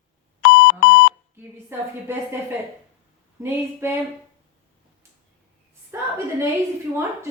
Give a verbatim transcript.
Alright, give yourself your best effort. Knees bent. Start with the knees if you want.